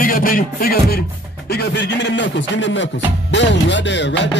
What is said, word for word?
He got Petey, he got Petey, he got Petey. Give me them knuckles, give me them knuckles. Boom, right there, right there.